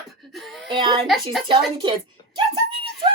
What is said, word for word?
And she's telling the kids, get something to throw